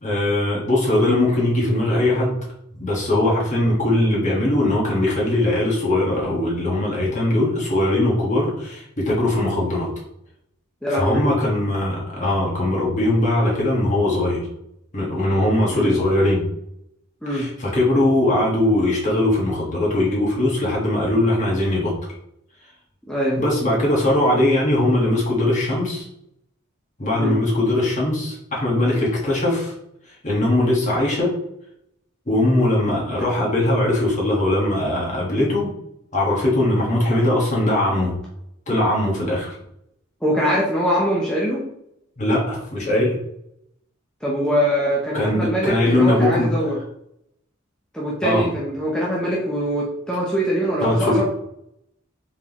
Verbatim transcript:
أه بص، هو ده اللي ممكن يجي في دماغ اي حد. بس هو حرفيا كل اللي بيعمله ان هو كان بيخلي العيال الصغيره او اللي هم الايتام دول الصغيرين والكبار بيتاجروا في المخدرات. يا فهم لهوي. كان اه كان مربيهم بقى على كده من هو صغير، من من هم سوري صغيرين. امم. فكبروا قعدوا يشتغلوا في المخدرات ويجيبوا فلوس لحد ما قالوا له احنا عايزين يبطل. ايوه. بس بعد كده صاروا عليه، يعني هم اللي مسكوا دار الشمس. بعد ما امم. مسكوا دار الشمس احمد مالك اكتشف ان امه لسه عايشه. وامه لما راح قابلها وعرف يوصل لها، ولما قابلته عرفته ان محمود حميده اصلا ده عمه، طلع عمه في الاخر. هو كان عارف ان هو عمه ومش قايل له؟ لا مش قايل. طب هو كان احمد كان كان مالك قايل له ان هو كان عايز ابوه. يدور. طب والتاني اه كان هو كان احمد مالك و- وطه دسوقي تقريبا، ولا طه واحد دسوقي. صاحبه؟